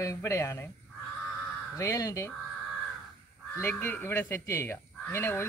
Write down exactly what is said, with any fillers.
ഇവിടെയാണ് റിയലിൻ്റെ ലെഗ് ഇവിടെ സെറ്റ് ചെയ്യുക. ഇങ്ങനെ ഒരു